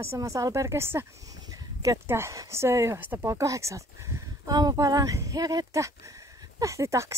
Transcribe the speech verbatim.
samassa albergessa, ketkä söi jo sitä puoli kahdeksan aamupalan ja ketkä lähti taksiin.